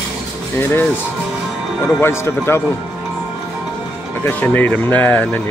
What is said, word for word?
It is. What a waste of a double. I guess you need them there and then you